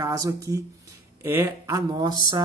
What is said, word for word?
caso aqui é a nossa